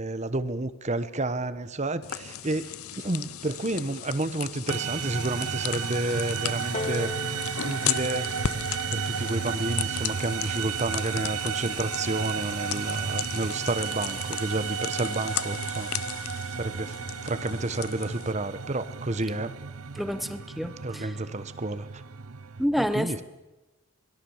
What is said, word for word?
la domucca, il cane, insomma, e per cui è, mo- è molto molto interessante, sicuramente sarebbe veramente utile per tutti quei bambini, insomma, che hanno difficoltà magari nella concentrazione o nel- nello stare al banco, che già di per sé il banco, insomma, sarebbe, francamente sarebbe da superare, però così è, Lo penso anch'io. è organizzata la scuola. E Bene, quindi